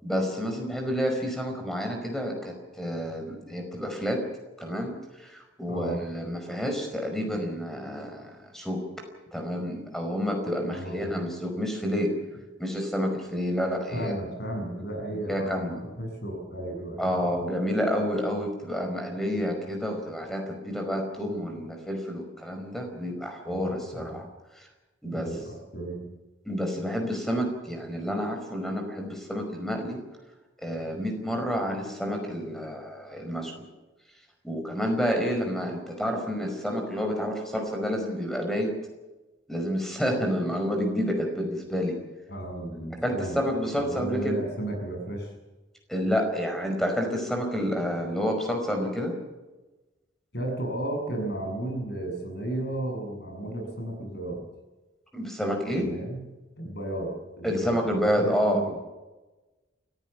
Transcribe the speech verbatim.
بس مثلا بحب اللي هي في سمكة معينة كده كانت، آه، هي بتبقى فلات تمام، اه. وما فيهاش تقريبا آه، شوك. تمام، او هما بتبقى مخليينها من السوق، مش فيليه، مش السمك الفيليه، لا لا، هي فاهمك فاهمك، لا هي هي اه كاملة. ما فيهاش شوك، ايوه ايوه. اه جميلة قوي قوي، بتبقى مقلية كده وبتبقى عليها تتبيلة بقى، التوم والفلفل والكلام ده بيبقى حوار الصراحة. ايوه بس اوكي. بس بحب السمك، يعني اللي انا عارفه اللي انا بحب السمك المقلي آه مية مرة عن السمك ال- آه، المشوي. وكمان بقى ايه، لما انت تعرف ان السمك اللي هو بيتعمل في صلصة ده لازم بيبقى بايت، لازم الس- انا المعلومة دي جديدة كانت بالنسبة لي. اه اكلت المفروض السمك بصلصة قبل امال ايه، كده؟ لا السمك يبقى فريش. لا يعني انت اكلت السمك ال- آه، اللي هو بصلصة قبل كده؟ كلته اه، كان معمول صينيه ومعموله بسمك البياض. بسمك ايه؟ تمام. البياض، اللي هو السمك البياض، السمك اه. الكبير.